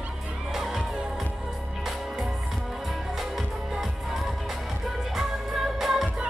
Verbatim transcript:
Kunci apa kau